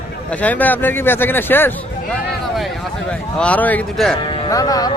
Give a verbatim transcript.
শামীম ভাই আপনার কি বেচা কিনা শেষ? আরো এক দুটা?